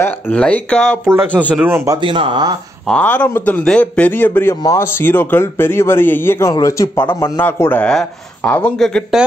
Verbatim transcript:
Lyca productions நிறுவனம் பார்த்தீங்கன்னா ஆரம்பத்திலிருந்தே பெரிய பெரிய மாஸ் ஹீரோக்கள் பெரிய பெரிய இயக்குனர்கள் வச்சு படம் பண்ணா கூட அவங்க கிட்ட